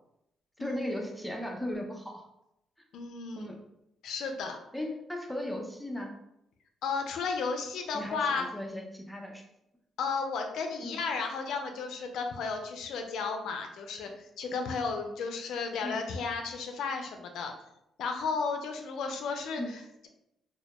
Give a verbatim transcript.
就是那个游戏体验感特别不好。我嗯，们，是的。诶，那除了游戏呢，呃，除了游戏的你还喜欢话，做一些其他的事情？呃，我跟你一样，然后要么就是跟朋友去社交嘛，就是去跟朋友就是聊聊嗯天啊，吃吃饭什么的。然后就是如果说是嗯